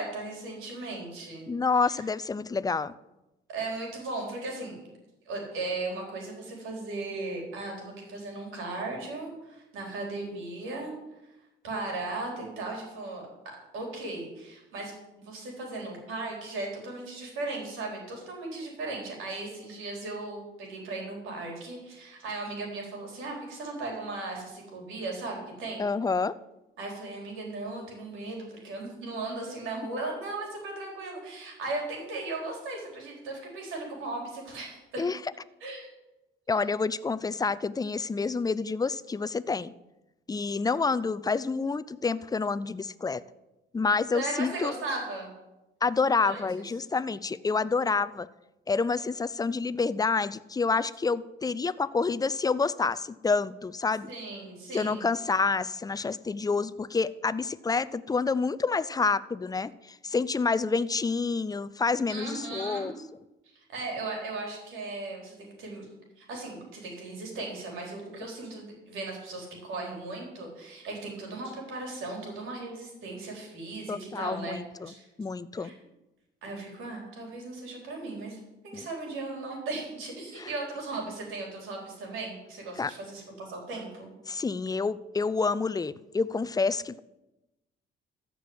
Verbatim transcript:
recentemente. Nossa, deve ser muito legal. É muito bom, porque assim, é uma coisa é você fazer, ah, tô aqui fazendo um cardio na academia, parada e tal, tipo, ah, ok. Mas você fazendo um parque já é totalmente diferente, sabe? Totalmente diferente. Aí esses dias eu peguei pra ir no parque, aí uma amiga minha falou assim, ah, por que você não pega uma, essa ciclovia, sabe, que tem? Aham. Aí eu falei, amiga, não, eu tenho medo, porque eu não ando assim na rua. Ela, não, é super tranquilo. Aí eu tentei e eu gostei, você acredita? Então eu fiquei pensando em comprar uma bicicleta. Olha, eu vou te confessar que eu tenho esse mesmo medo de você, que você tem. E não ando, faz muito tempo que eu não ando de bicicleta. Mas eu Né, mas você sinto, gostava adorava, e antes? justamente, eu adorava. Era uma sensação de liberdade que eu acho que eu teria com a corrida se eu gostasse tanto, sabe? Sim, Se eu não sim. cansasse, se eu não achasse tedioso, porque a bicicleta tu anda muito mais rápido, né? Sente mais o ventinho, faz menos Uhum. esforço. É, eu, eu acho que é, você tem que ter. Assim, você tem que ter resistência, mas o, o que eu sinto de- vendo as pessoas que correm muito é que tem toda uma preparação, toda uma resistência física e Total, tal, né? muito, muito. Aí eu fico, ah, talvez não seja pra mim, mas quem sabe um dia eu não tente. E outros hobbies? Você tem outros hobbies também? Que você gosta de Ca- fazer assim pra passar o tempo? Sim, eu, eu amo ler. Eu confesso que